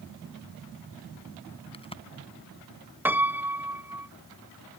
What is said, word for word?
(no speech)